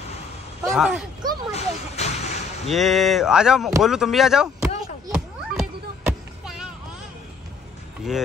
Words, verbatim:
हाँ ये आ जाओ गोलू, तुम भी आ जाओ।